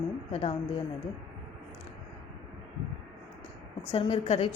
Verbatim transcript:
ఎలా ఉంది అనేది ఒకసారి మీరు కర్రీ